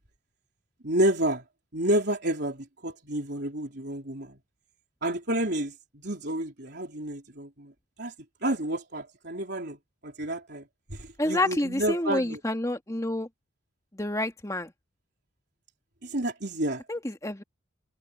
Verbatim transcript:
Never, never ever be caught being vulnerable with the wrong woman. And the problem is, dudes always be like, "How do you know it's the wrong woman?" That's the that's the worst part. You can never know until that time. You will Exactly the same never way you know. cannot know the right man. Isn't that I easier? think it's every.